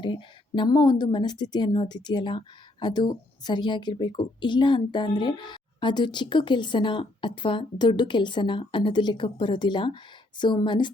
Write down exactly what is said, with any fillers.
ನಮ್ಮ ಒಂದು ಮನಸ್ಥಿತಿ ಅನ್ನೋದಿದೆಯಲ್ಲ ಅದು ಸರಿಯಾಗಿರಬೇಕು. ಇಲ್ಲ ಅಂತ ಅಂದರೆ ಅದು ಚಿಕ್ಕ ಕೆಲಸನ ಅಥವಾ ದೊಡ್ಡ ಕೆಲಸನ ಅನ್ನೋದು ಲೆಕ್ಕಕ್ಕೆ ಬರೋದಿಲ್ಲ. ಸೊ ಮನಸ್